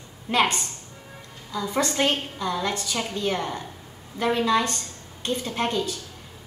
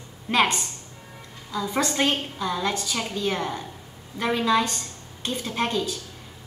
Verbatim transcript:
Next, uh, firstly, uh, let's check the uh, very nice gift package.